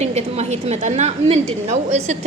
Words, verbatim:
ድንገት ማሂ ትመጣና ምንድነው